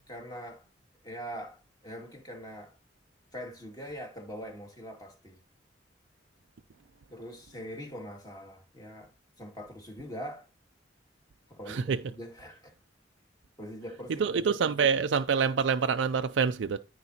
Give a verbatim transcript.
karena ya ya mungkin karena fans juga ya terbawa emosi lah pasti. Terus seri kalau nggak salah ya sempat rusuh juga. Apalagi Persija, Persija, Persija, itu itu sampai sampai lempar-lemparan antar fans gitu.